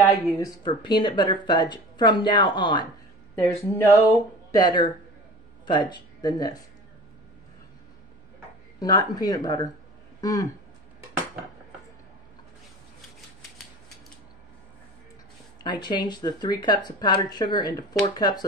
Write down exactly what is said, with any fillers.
I use for peanut butter fudge from now on. There's no better fudge than this. Not in peanut butter. Mmm. I changed the three cups of powdered sugar into four cups of